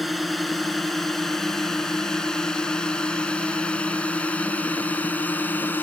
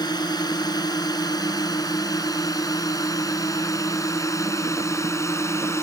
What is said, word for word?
(no speech)